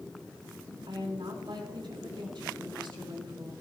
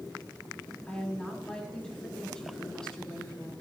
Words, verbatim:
I am not likely to forget you, Mister Wakefield.